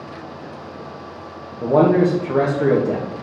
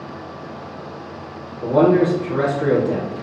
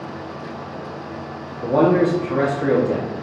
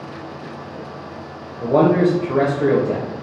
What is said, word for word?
The wonders of terrestrial depth.